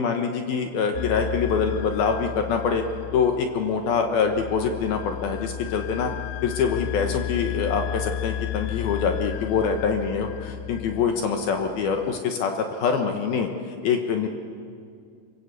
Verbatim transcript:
मान लीजिए कि अ, किराए के लिए बदल बदलाव भी करना पड़े, तो एक मोटा अ, डिपॉज़िट देना पड़ता है, जिसके चलते ना फिर से वही पैसों की अ, आप कह सकते हैं कि तंगी हो जाती है कि वो रहता ही नहीं है, क्योंकि वो एक समस्या होती है और उसके साथ-साथ हर महीने एक नि